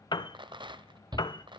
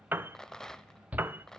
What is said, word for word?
(no speech)